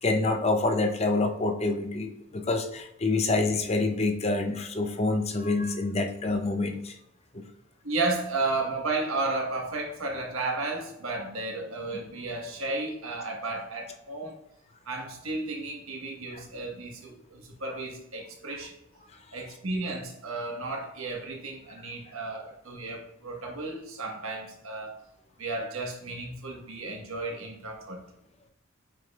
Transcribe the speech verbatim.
cannot offer that level of portability because T V size is very big, and so phones wins in that uh, moment. Yes, uh, mobile are uh, perfect for the travels, but there uh, will be a shy uh, apart at home. I'm still thinking T V gives uh, the su- supervised expression experience. Uh, not everything need uh, to be portable. Sometimes uh, we are just meaningful, be enjoyed in comfort.